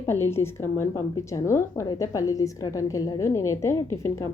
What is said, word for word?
పల్లీలు తీసుకురమ్మని పంపించాను. వాడైతే పల్లీలు తీసుకురావడానికి వెళ్ళాడు. నేనైతే టిఫిన్